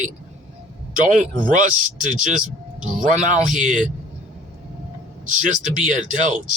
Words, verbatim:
don't rush to just run out here just to be an adult.